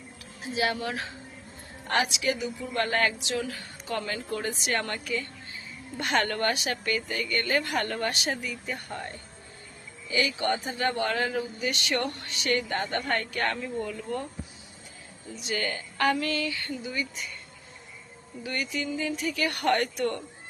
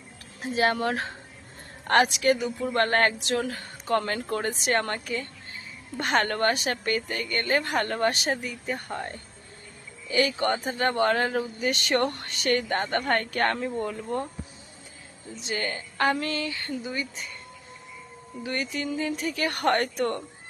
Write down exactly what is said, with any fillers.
যেমন আজকে দুপুরবেলা একজন কমেন্ট করেছে আমাকে, ভালোবাসা পেতে গেলে ভালোবাসা দিতে হয়। এই কথাটা বলার উদ্দেশ্য সেই দাদা ভাইকে আমি বলবো যে আমি দুই দুই তিন দিন থেকে হয়তো